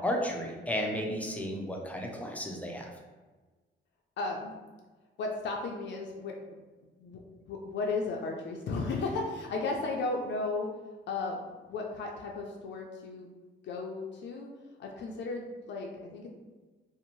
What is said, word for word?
archery and maybe seeing what kind of classes they have. What's stopping me is wh w w what is a archery store? I guess I don't know, uh, what ki type of store to go to. I've considered, like, I think